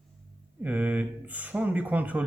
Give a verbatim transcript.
Ee, son bir kontrol